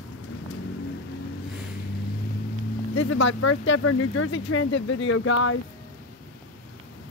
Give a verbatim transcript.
This is my first ever New Jersey Transit video, guys.